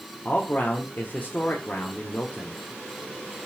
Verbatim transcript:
All ground is historic ground in Milton.